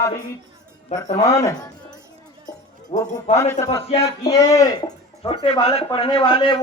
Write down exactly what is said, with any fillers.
अभी वर्तमान है। वो गुफा में तपस्या किए, छोटे बालक पढ़ने वाले